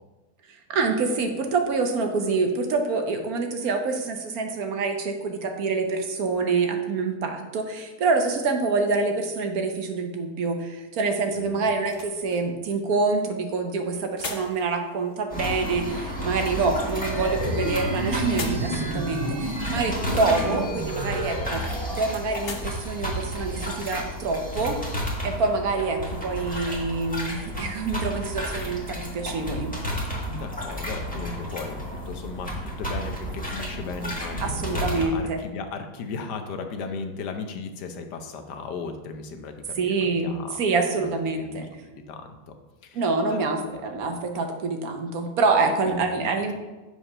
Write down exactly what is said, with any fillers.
Anche sì, purtroppo io sono così. Purtroppo io, come ho detto sì, ho questo senso senso che magari cerco di capire le persone a primo impatto, però allo stesso tempo voglio dare alle persone il beneficio del dubbio. Cioè nel senso che magari non è che se ti incontro dico: "Oddio questa persona non me la racconta bene", magari no, non voglio più vederla nella mia vita assolutamente. Magari provo, quindi magari ecco, do magari un'impressione di una persona che si fida troppo e poi magari ecco, poi mi trovo in situazioni diventati spiacevoli. D'accordo, comunque poi tutto sommato tutto è bene finché finisce bene, insomma Assolutamente. archivia archiviato rapidamente l'amicizia e sei passata a oltre, mi sembra di capire, non ti Sì, ha sì, assolutamente. aspettato più di tanto. No, non mi ha Ehm aspe ehm, aspettato più di tanto. Però ecco, al Quindi al al